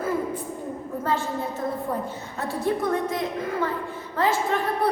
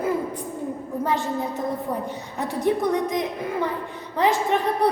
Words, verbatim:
обмеження в телефоні. А тоді, коли ти маєш трохи